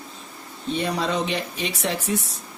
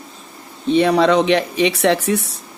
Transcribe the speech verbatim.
ये हमारा हो गया एक्स एक्सिस